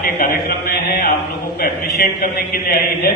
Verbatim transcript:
के कार्यक्रम में है, आप लोगों को अप्रिशिएट करने के लिए आई है।